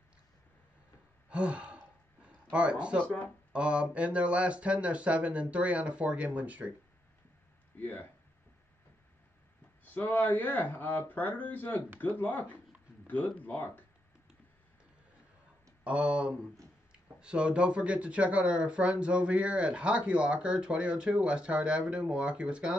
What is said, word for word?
All right, so um, in their last ten, they're seven and three on a four-game win streak. Yeah. So uh, yeah, uh, Predators. Uh, good luck. Good luck. Um. So don't forget to check out our friends over here at Hockey Locker, twenty oh two West Howard Avenue, Milwaukee, Wisconsin.